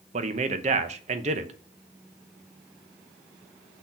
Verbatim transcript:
But he made a dash and did it.